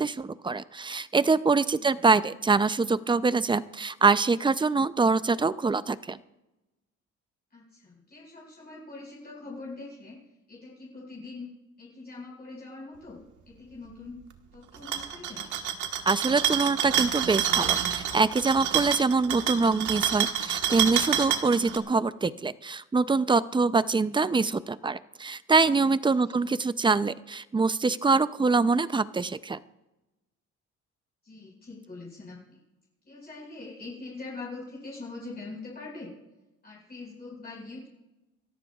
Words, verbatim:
থাকতে শুরু করে। এতে পরিচিতের বাইরে জানার সুযোগটাও বেড়ে যায়, আর শেখার জন্য দরজাটাও খোলা থাকে। আচ্ছা, কেউ সবসময় পরিচিত খবর দেখে এটা কি প্রতিদিন একই জামা পরে যাওয়ার মতো? এতে কি নতুন তথ্য মিস হয়ে যায়? আসলে তুলনাটা কিন্তু বেশ ভালো। একই জামা পরলে যেমন নতুন রং মিস হয়, তেমনি শুধু পরিচিত খবর দেখলে নতুন তথ্য বা চিন্তা মিস হতে পারে। তাই নিয়মিত নতুন কিছু জানলে মস্তিষ্ক আরো খোলা মনে ভাবতে শেখে। জি, ঠিক বলেছেন আপনি। কেউ চাইলে এই ফিল্টার বাবল থেকে সহজে বের হতে পারবে? আর Facebook বা YouTube